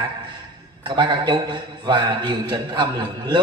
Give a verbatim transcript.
các bác các chú và điều chỉnh âm lượng lớn